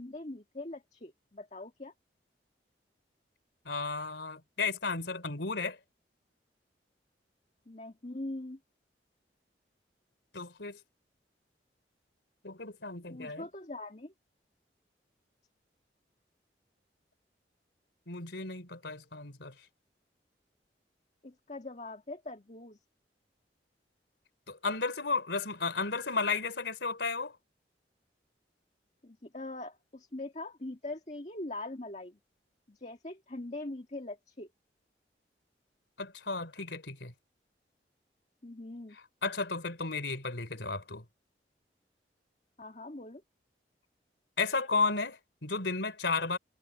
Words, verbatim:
ठंडे मीठे लच्छे, बताओ क्या। आ, क्या इसका आंसर अंगूर है? नहीं। तो फिर तो फिर इसका आंसर क्या है? पूछो तो जाने। मुझे नहीं पता इसका आंसर। इसका जवाब है तरबूज। तो अंदर से वो रस अंदर से मलाई जैसा कैसे होता है वो? ये, अ, उसमें था भीतर से ये लाल मलाई, जैसे ठंडे मीठे लच्छे। अच्छा ठीक है ठीक है। हम्म। अच्छा तो फिर तुम मेरी एक पहेली का जवाब दो। हाँ हाँ बोलो। ऐसा कौन है जो दिन में चार बार